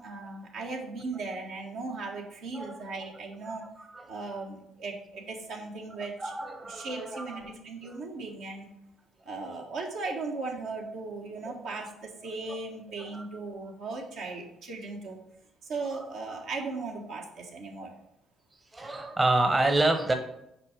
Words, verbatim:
uh, I have been there and I know how it feels. I, I know um, it, it is something which shapes you in a different human being. And uh, also, I don't want her to, you know, pass the same pain to her child, children too. So uh, I don't want to pass this anymore. Uh, I love that